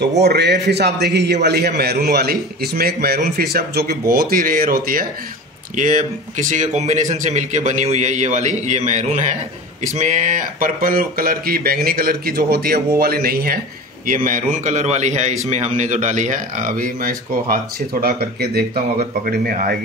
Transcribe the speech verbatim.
तो वो rare fish आप देखिए, ये वाली है मैरून वाली। इसमें एक मैरून फिश है जो कि बहुत ही रेयर होती है, ये किसी के कॉम्बिनेशन से मिलके बनी हुई है ये वाली, ये मैरून है। इसमें पर्पल कलर की, बैंगनी कलर की जो होती है वो वाली नहीं है, ये मैरून कलर वाली है इसमें हमने जो डाली है। अभी मैं इसको हाथ से थोड़ा करके देखता हूँ अगर पकड़ी में आएगी।